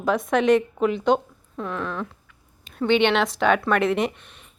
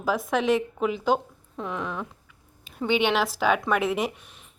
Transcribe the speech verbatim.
ಬಸ್ಸಲ್ಲಿ ಕುಳಿತು ವಿಡಿಯೋನ ಸ್ಟಾರ್ಟ್ ಮಾಡಿದ್ದೀನಿ.